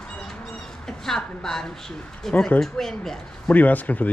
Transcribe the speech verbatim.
A top and bottom sheet. It's okay. A twin bed. What are you asking for the